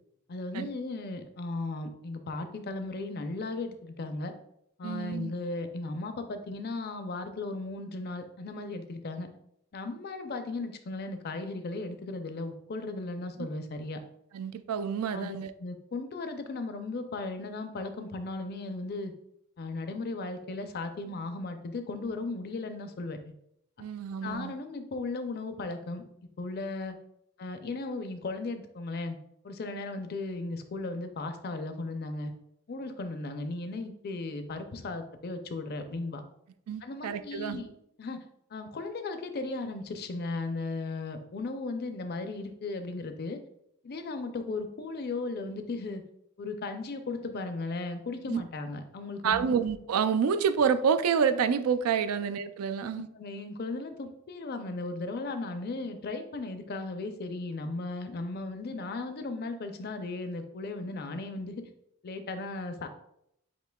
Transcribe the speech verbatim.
அத வந்து கண் ஆ எங்க பாட்டி தலைமுறை நல்லாவே எடுத்துக்கிட்டாங்க. ஆ ம். எங்க எங்க அம்மா, அப்பா பார்த்தீங்கன்னா, வாரத்துல ஒரு மூன்று நாள் அந்த மாதிரி எடுத்துக்கிட்டாங்க. நம்மன்னு பார்த்தீங்கன்னு வச்சுக்கோங்களேன், இந்த காய்கறிகளே எடுத்துக்கிறது இல்ல. உட்கொள்றது இல்லன்னு தான் சொல்வேன் சரியா. கண்டிப்பா. உண்ம அது அதாங்க. கொண்டு வரதுக்கு நம்ம ரொம்ப ப என்னதான் பழக்கம் பண்ணாலுமே, அது வந்து அ நடைமுறை வாழ்க்கையில சாத்தியம் ஆக மாட்டுது. கொண்டு வரவும் முடியலன்னு தான் சொல்வேன். ம். ஆமாங்க. காரணம் இப்போ உள்ள உணவு பழக்கம். இப்போ உள்ள அ ஏன்னா என் குழந்தைய எடுத்துக்கோங்களேன். ஒரு சில நேரம் வந்துட்டு எங்க ஸ்கூல்ல வந்து பாஸ்தா எல்லாம் கொண்டு வந்தாங்க. நூடுல்ஸ் கொண்டு வந்தாங்க. "நீ என்ன இப்படி பருப்பு சாதத்த போய் வச்சு விடுற?" அப்படின்பா. ம். அந்த மாதிரி கரெக்ட்டு தான். அ குழந்தைகளுக்கே தெரிய ஆரம்பிச்சுருச்சுங்க. அந்த உணவு வந்து இந்த மாதிரி இருக்கு அப்படிங்கிறது. இதே இது அவங்கட்ட ஒரு கூழையோ, இல்ல வந்துட்டு ஒரு கஞ்சியோ குடுத்து பாருங்களேன், குடிக்க மாட்டாங்க. அவங்களுக்கு வந்து அவங்க அவங்க மூஞ்சி போற போக்கே ஒரு தனி போக்காயிடும் அந்த நேரத்துலலாம். ஆமாங்க. என் குழந்தைலாம் துப்பிருவாங்க. அந்த ஒரு தடவலாம் நானு ட்ரை பண்ணேன் இதுக்காகவே. சரி நம்ம நம்ம வந்து நான் வந்து ரொம்ப நாள் கழிச்சு தான் அதே அந்த கூழே வந்து நானே வந்து லேட்டா தான் சா